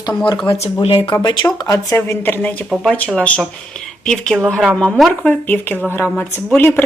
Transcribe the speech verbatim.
Морква, цибуля і кабачок, а це в інтернеті побачила, що пів кілограма моркви, пів кілограма цибулі